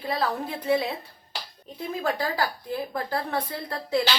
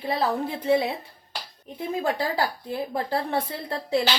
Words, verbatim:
लावून घेतलेले आहेत. इथे मी बटर टाकते. बटर नसेल तर तेला